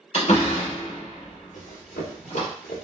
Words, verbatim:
(no speech)